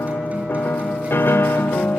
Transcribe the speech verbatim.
(no speech)